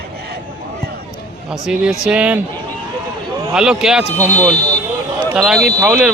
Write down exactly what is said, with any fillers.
ভাসিয়ে দিয়েছেন, ভালো ক্যাচ ভম্বল, তার আগেই ফাউলের